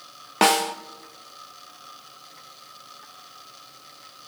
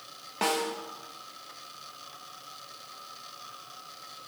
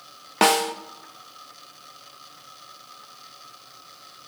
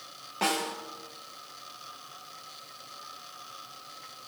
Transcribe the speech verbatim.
(no speech)